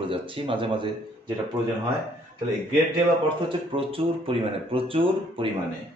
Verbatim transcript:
যাচ্ছি মাঝে মাঝে যেটা প্রয়োজন হয়। তাহলে গ্রেট ডেভেলপ অর্থ হচ্ছে প্রচুর পরিমাণে, প্রচুর পরিমাণে